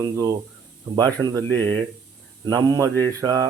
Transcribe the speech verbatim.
ಒಂದು ಭಾಷಣದಲ್ಲಿ ನಮ್ಮ ದೇಶ